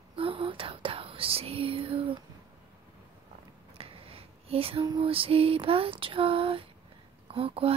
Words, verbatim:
我偷偷笑，醫生護士不在我